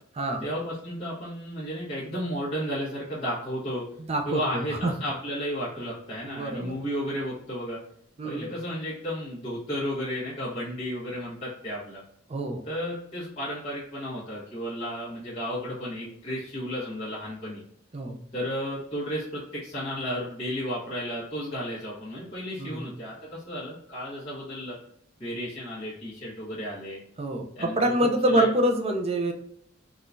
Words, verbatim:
हां. तेव्हापासून तर आपण म्हणजे नाही का एकदम मॉडर्न झाल्यासारखं दाखवतो किंवा दाखवतो. आहेत असं आपल्यालाही वाटू लागतं आहे ना आणि बरोबर. मूव्ही वगैरे बघतो बघा. पहिले हं. कसं म्हणजे एकदम धोतर वगैरे नाही का बंडी वगैरे म्हणतात ते आपलं. हो. तर तेच पारंपरिकपणा होता किंवा ला म्हणजे गावाकडे पण एक ड्रेस शिवला समजा लहानपणी, हो. तर अ, तो ड्रेस प्रत्येक सणाला डेली वापरायला तोच घालायचो आपण. म्हणजे पहिले शिवून हं. होते. आता कसं झालं काळ जसा बदलला व्हेरिएशन आले, टी-शर्ट वगैरे आले. हो. त्यानंतर खूप कपड्यांमध्ये तर सारे भरपूरच म्हणजे